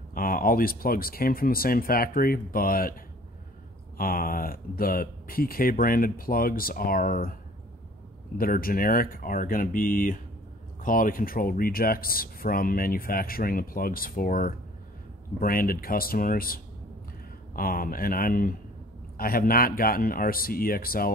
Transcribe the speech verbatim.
Uh, all these plugs came from the same factory, but uh, the P K branded plugs are that are generic are going to be quality control rejects from manufacturing the plugs for branded customers. Um, and I'm I have not gotten our C E X L